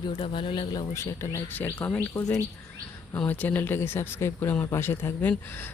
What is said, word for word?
ভিডিওটা ভালো লাগলে অবশ্যই একটা লাইক শেয়ার কমেন্ট করবেন, আমার চ্যানেলটাকে সাবস্ক্রাইব করে আমার পাশে থাকবেন।